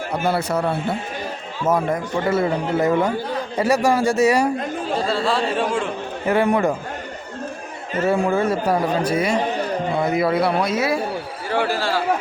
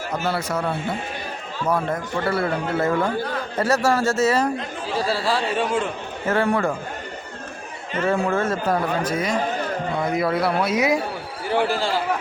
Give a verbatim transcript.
పద్నాలుగు ಸಾವಿರ అంట. బాగుంటాయి పొట్టెలు చూడండి లైవ్లో. ఎట్లా చెప్తాను జత? ఇరవై మూడు ఇరవై మూడు వేలు చెప్తానంట ఫ్రెండ్స్. ఇది అడుగుదాము. ఇవి